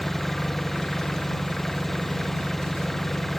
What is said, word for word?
(no speech)